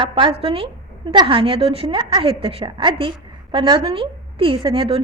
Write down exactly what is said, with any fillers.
पाच दोन्ही दहा आणि या दोन शून्य आहेत तशा, अधिक पंधरा दोन्ही तीस आणि या दोन